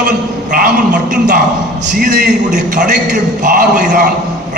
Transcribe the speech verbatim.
ராமன் மட்டும்தான். சீதையினுடைய கடைக்கண் பார்வைதான்